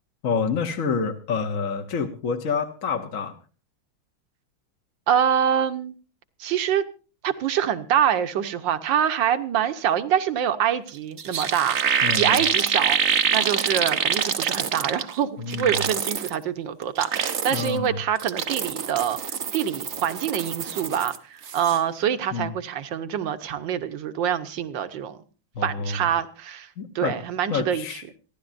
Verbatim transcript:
哦，那是呃，这个国家大不大？嗯，其实它不是很大诶，说实话，它还蛮小，应该是没有埃及那么大，比埃及小，那就是肯定是不是很大。然后其实我也不是很清楚它究竟有多大，但是因为嗯它可能地理的地理环境的因素吧，呃，所以它才会嗯，产生这么强烈的就是多样性的这种反哦，差，对，那还蛮值那去得一提。